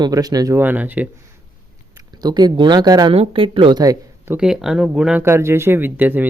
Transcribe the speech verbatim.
પ્રશ્ન જોવાના છે. તો કે ગુણાકાર આનો કેટલો થાય? તો કે આનો ગુણાકાર જે છે વિદ્યાર્થી મિત્રો